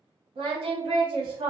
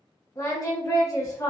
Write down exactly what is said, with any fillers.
London Bridge is far.